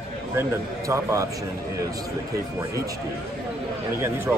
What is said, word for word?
Then the top option is the K four H D. And again, these are all